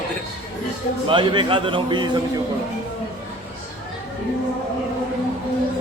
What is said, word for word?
Mario may kado ng bilis sa misyon ko.